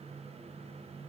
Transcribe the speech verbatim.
(no speech)